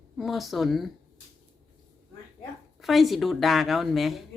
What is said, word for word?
มอสนไฟสิดูดดากเอาอันไหม